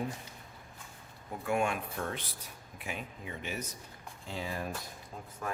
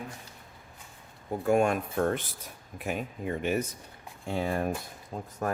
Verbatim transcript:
will go on first. Okay, here it is, and looks like